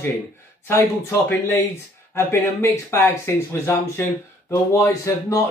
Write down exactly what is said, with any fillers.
Tabletop in Leeds have been a mixed bag since resumption. The Whites have not